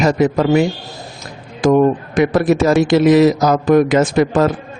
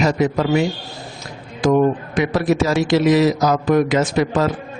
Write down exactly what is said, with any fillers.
है पेपर में। तो पेपर की तैयारी के लिए आप गैस पेपर